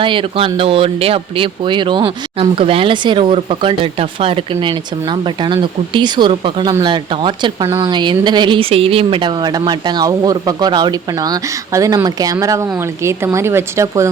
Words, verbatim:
இருக்கும், அந்த one day அப்படியே போயிடும். நமக்கு வேலை செய்கிற ஒரு பக்கம் டஃப்பாக இருக்குதுன்னு நினச்சோம்னா, பட் ஆனால் அந்த குட்டீஸ் ஒரு பக்கம் நம்மளை டார்ச்சர் பண்ணுவாங்க, எந்த வேலையும் செய்யவே விட விட மாட்டாங்க. அவங்க ஒரு பக்கம் ராவடி பண்ணுவாங்க. அது நம்ம கேமராவை அவங்களுக்கு ஏற்ற மாதிரி வச்சுட்டா போதும்.